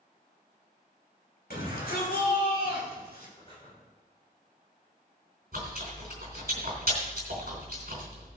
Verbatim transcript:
(no speech)